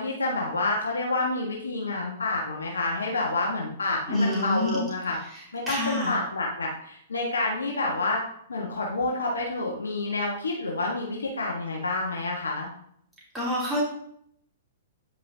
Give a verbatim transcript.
ที่จะแบบว่า เขาเรียกว่ามีวิธีง้างปากหรือไหมคะ? ให้แบบว่าเหมือนปากใหอื้มันเบาลงอะค่ะ ไม่ต้คอง่เป็นปาะ กหนักอะ ในการที่แบบว่าเหมือนขอโทษเขาไปเถอะ มีแนวคิดหรือว่ามีวิธีการยังไงบ้างไหมอะคะ? ก็เข้า